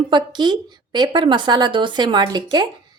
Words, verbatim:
ಕೆಂಪಕ್ಕಿ paper masala dosa ಮಾಡಲಿಕ್ಕೆ